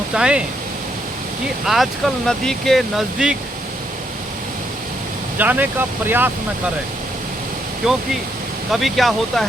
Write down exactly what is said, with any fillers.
चाहें कि आजकल नदी के नज़दीक जाने का प्रयास न करें, क्योंकि कभी क्या होता है